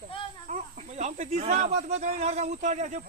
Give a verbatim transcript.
हम पे दिशा बात बता रहे हैं, हर उतर जाए